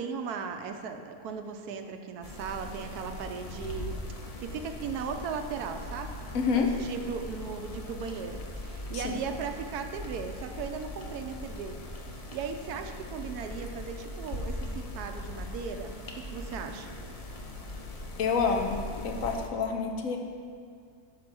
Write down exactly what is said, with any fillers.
Tem uma, essa, quando você entra aqui na sala, tem aquela parede que fica aqui na outra lateral, sabe? Uhum. Antes de ir pro, no, de ir pro banheiro. E Sim. ali é pra ficar a T V, só que eu ainda não comprei minha T V. E aí, você acha que combinaria fazer tipo esse cifrado de madeira? O que, que você acha? Eu amo. Eu particularmente